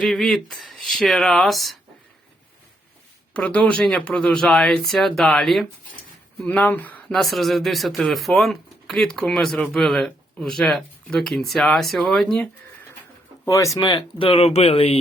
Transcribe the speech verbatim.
Привіт ще раз. Продовження продовжається далі. Нам, нас розрядився телефон. Клітку ми зробили вже до кінця сьогодні. Ось ми доробили її.